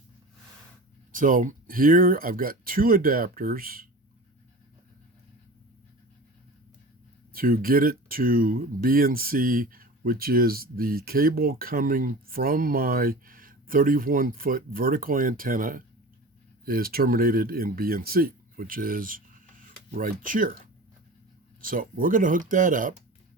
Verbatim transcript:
So here I've got two adapters to get it to B and C, which is the cable coming from my thirty-one foot vertical antenna is terminated in B and C, which is right here. So we're going to hook that up.